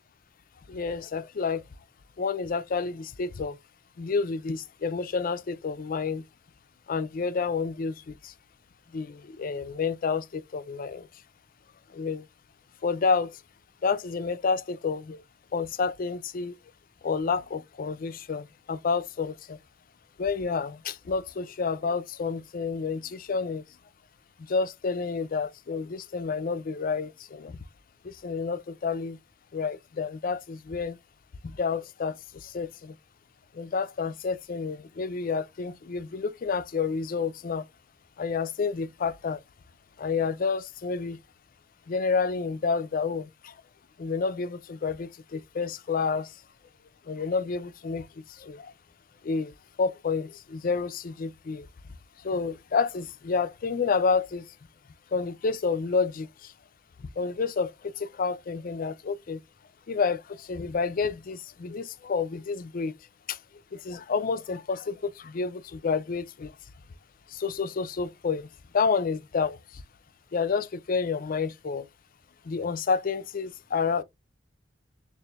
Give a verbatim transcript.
Yes, I feel like one is actually the state of deals with this emotional state of mind, and the other one deals with the uh, mental state of mind. I mean, for doubt, doubt is a mental state of uncertainty or lack of conviction about something. When you are not so sure about something, your intuition is just telling you that, oh, this thing might not be right, you know, this thing is not totally right. Then that is when doubt starts to set in. And that can set in in maybe you are thinking, you'll be looking at your results now, and you are seeing the pattern, and you are just maybe generally in doubt that, oh, you may not be able to graduate with a first class, or you'll not be able to make it to a four point zero C G P A. So that is, you are thinking about it from the place of logic, from the place of critical thinking that, okay, if I put in, if I get this with this score, with this grade, it is almost impossible to be able to graduate with so so so so points. That one is doubt. You are just preparing your mind for the uncertainties around